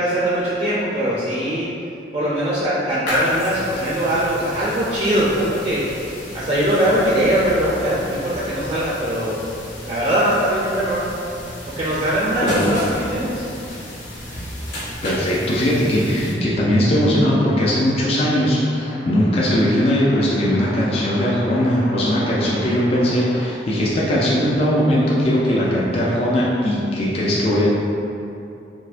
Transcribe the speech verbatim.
Haciendo mucho tiempo, pero sí, por lo menos cantar haciendo algo, algo chido, ¿no? Porque hasta ahí lo grabo el video, pero no importa que no salga, pero la verdad, que nos hagan una locura, ¿entiendes? Perfecto, fíjate que, que también estoy emocionado porque hace muchos años nunca se me dio nadie por escribir una canción de Arjona, pues una canción que yo pensé, dije, esta canción en todo momento quiero que la cante Arjona, y ¿qué crees que voy a